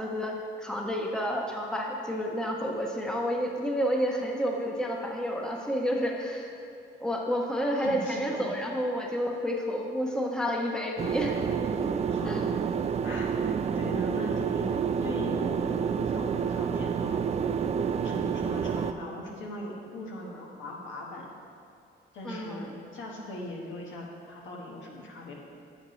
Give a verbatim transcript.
就是扛着一个长板，就是那样走过去。然后我也因为我已经很久没有见到板友了，所以就是我我朋友还在前面走，然后我就回头目送他了一百米。但是下次可以研究一下它到底有什么差别。